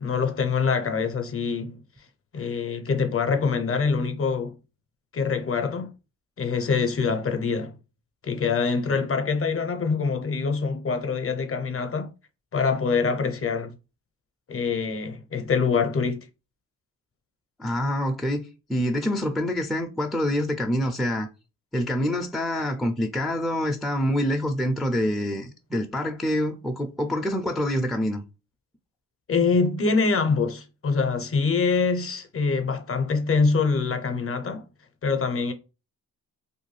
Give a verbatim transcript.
no los tengo en la cabeza así eh, que te pueda recomendar. El único que recuerdo es ese de Ciudad Perdida, que queda dentro del Parque Tayrona, pero como te digo, son cuatro días de caminata para poder apreciar eh, este lugar turístico. Ah, ok. Y de hecho me sorprende que sean cuatro días de camino, o sea, el camino está complicado, está muy lejos dentro de, del parque, o, co- o ¿por qué son cuatro días de camino? Eh, tiene ambos, o sea, sí es eh, bastante extenso la caminata, pero también